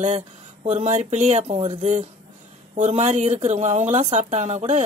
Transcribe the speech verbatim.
ஒரு மாதிரி பிளியாப்பம் வருது, ஒரு மாதிரி இருக்கிறவங்க அவங்களாம் சாப்பிட்டாங்கன்னா கூட